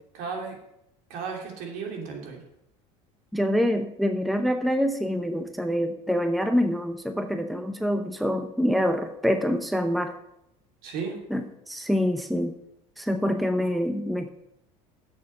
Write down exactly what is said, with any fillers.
Cada vez, cada vez que estoy libre intento ir. Yo de, de mirar la playa sí me gusta, de, de bañarme no, no sé por qué le tengo mucho, mucho miedo, respeto, no sé, al mar. ¿Sí? No, sí, sí, no sé por qué me, me